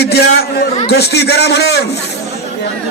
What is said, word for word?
गोष्टी करा म्हणून